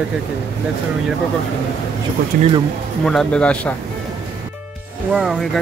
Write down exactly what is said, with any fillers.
Ok, ok, laisse-le, il n'y a pas encore fini. Je continue le, mon achat. Waouh, regardez.